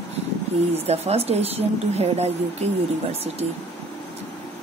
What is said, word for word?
He is the first Asian to head a U K university.